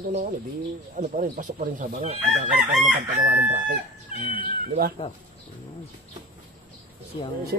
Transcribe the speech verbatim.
Kung ano, di, ano pa rin, pasok pa rin sa banga. Magkakaroon pa rin ng pagpagawa ng bracket. Hmm. Di ba? Oh. Hmm. Kasi ang...